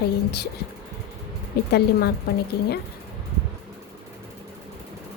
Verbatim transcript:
Inch இப்படி தள்ளி mark பண்ணிக்கிங்க.